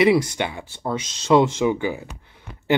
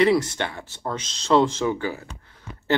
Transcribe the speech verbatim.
hitting stats are so, so good.